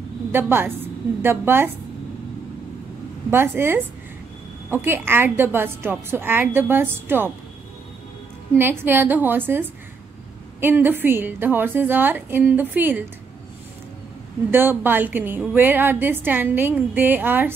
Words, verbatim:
the bus. The bus bus is okay at the bus stop. So at the bus stop. Next, where are the horses? In the field. The horses are in the field. The balcony. Where are they standing? They are